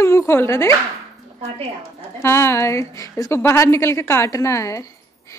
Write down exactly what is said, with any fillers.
मुंह खोल रहा देख। हाँ, इसको बाहर निकल के काटना है।